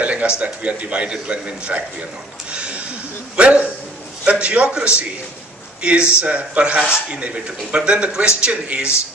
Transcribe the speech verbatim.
telling us that we are divided when in fact we are not. Well, a theocracy is uh, perhaps inevitable, but then the question is,